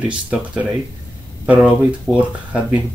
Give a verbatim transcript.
this doctorate, parallel with work had been